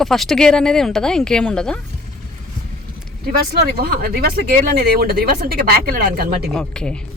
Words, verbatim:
First gear అనేది ఉంటుందా, ఇంకేముండదా? రివర్స్లో రివర్స్లో గేర్లు అనేది ఏమి ఉండదు. రివర్స్ అంటే ఇక బ్యాక్ వెళ్ళడానికి అనమాట. ఓకే.